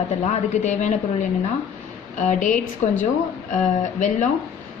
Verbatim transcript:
பார்த்துடலாம். அதுக்கு தேவையான பொருள் என்னென்னா டேட்ஸ் கொஞ்சம், வெல்லம்,